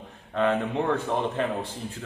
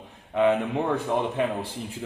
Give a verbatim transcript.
And more is all the panels into the